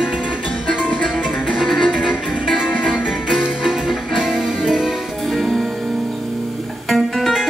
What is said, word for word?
(no speech)